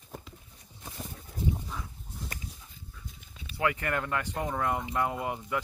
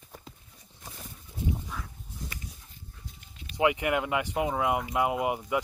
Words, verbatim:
That's why you can't have a nice phone around Mount Wells and Dutch